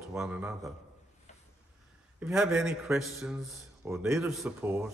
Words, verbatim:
to one another. If you have any questions or need of support,